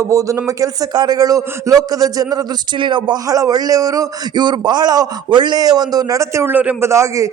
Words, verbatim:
ನಮ್ಮ ಕೆಲಸ ಕಾರ್ಯಗಳು ಲೋಕದ ಜನರ ದೃಷ್ಟಿಯಲ್ಲಿ ನಾವು ಬಹಳ ಒಳ್ಳೆಯವರು, ಇವರು ಬಹಳ ಒಳ್ಳೆಯ ಒಂದು ನಡತೆ ಉಳ್ಳವರು ಎಂಬುದಾಗಿ